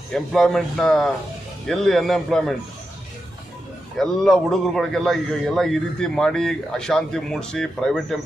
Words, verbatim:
ಎಂಪ್ಲಾಯ್ಮೆಂಟ್ನ ಎಲ್ಲಿ ಅನ್ಎಂಪ್ಲಾಯ್ಮೆಂಟ್ ಎಲ್ಲ ಹುಡುಗರುಗಳಿಗೆಲ್ಲ ಈಗ ಎಲ್ಲ ಈ ರೀತಿ ಮಾಡಿ ಅಶಾಂತಿ ಮೂಡಿಸಿ ಪ್ರೈವೇಟ್